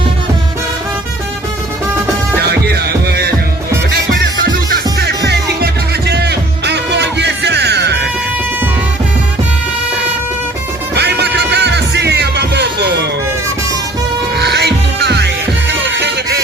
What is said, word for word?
(no speech)